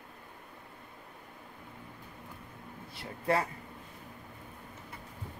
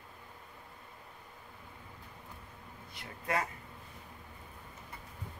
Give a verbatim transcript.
Check that.